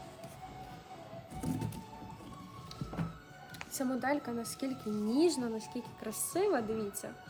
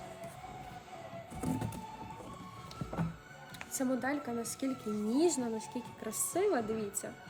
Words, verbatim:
Ця моделька наскільки ніжна, наскільки красива, дивіться.